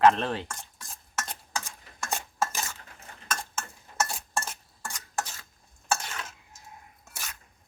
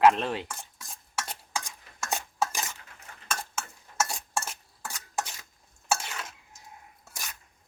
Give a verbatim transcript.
กันเลย